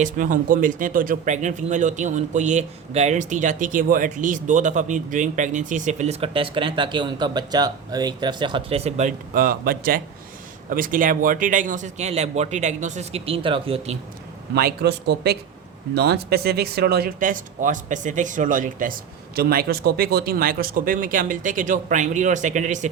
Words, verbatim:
इसमें हमको मिलते हैं। तो जो प्रेग्नेंट फीमेल होती हैं उनको ये गाइडेंस दी जाती है कि वो एटलीस्ट दो दफ़ा अपनी ड्यूरिंग प्रेगनेंसी सिफिलिस का टेस्ट करें ताकि उनका बच्चा एक तरफ से ख़तरे से बच बच जाए। अब इसकी लेबॉरेटरी डायग्नोसिस क्या है? लेबॉरेटरी डायग्नोसिस की तीन तरह की होती हैं, माइक्रोस्कोपिक, नॉन स्पेसिफिक सीरोलॉजिक टेस्ट और स्पेसिफिक सीरोलॉजिक टेस्ट। जो माइक्रोस्कोपिक होती हैं, माइक्रोस्कोपिक में क्या मिलता है कि जो प्राइमरी और सेकेंडरी